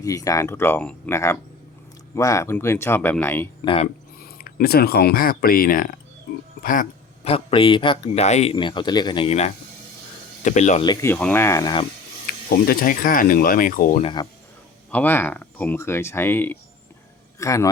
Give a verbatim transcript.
วิธีการทดลองนะครับว่าเพื่อนๆชอบแบบไหนนะครับในส่วนของภาคปรีเนี่ยภาคภาคปรีภาคไดเนี่ยเขาจะเรียกกันอย่างนี้นะจะเป็นหลอดเล็กที่อยู่ข้างหน้านะครับผมจะใช้ค่าหนึ่งร้อยไมโครนะครับเพราะว่าผมเคยใช้ค่าน้อย